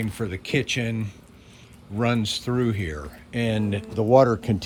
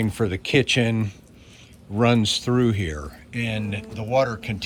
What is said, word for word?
for the kitchen runs through here, and the water continues.